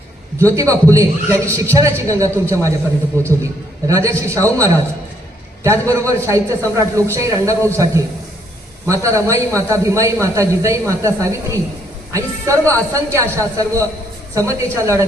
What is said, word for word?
ज्योतिबा फुले यांनी शिक्षणाची गंगा तुमच्या माझ्यापर्यंत पोहोचवली, राजर्षी शाहू महाराज, त्याचबरोबर साहित्य सम्राट लोकशाही अण्णाभाऊ साठे, माता रमाई, माता भीमाई, माता जिजाई, माता सावित्री आणि सर्व असंख्य अशा सर्व समतेच्या लढ्या